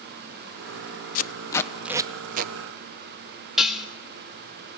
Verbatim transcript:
(no speech)